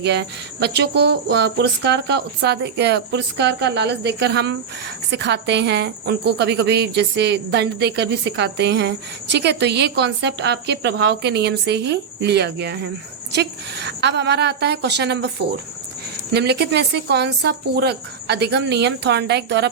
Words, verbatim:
गया है। बच्चों को पुरस्कार का उत्साह पुरस्कार का लालच देकर हम सिखाते हैं, उनको कभी कभी जैसे दंड देकर भी सिखाते हैं। ठीक है, तो ये कॉन्सेप्ट आपके प्रभाव के नियम से ही लिया गया है। ठीक, अब हमारा आता है क्वेश्चन नंबर फोर। निम्नलिखित में से कौन सा पूरक अधिगम नियम थॉर्नडाइक द्वारा